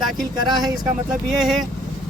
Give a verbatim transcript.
दाखिल करा है। इसका मतलब ये है